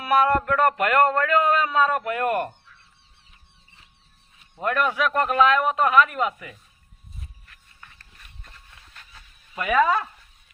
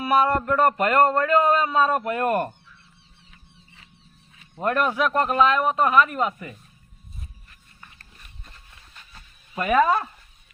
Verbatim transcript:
મારો બેડો ભયો વળ્યો હવે મારો ભયો વળ્યો છે કોક લાવ્યો તો સારી વાત છે ભયા